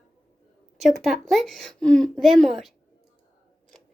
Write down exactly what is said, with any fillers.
Çok tatlı ve mor.